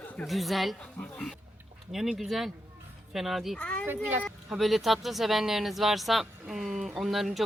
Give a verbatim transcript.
Güzel. Yani güzel. Fena değil. Ha böyle tatlı sevenleriniz varsa onların çok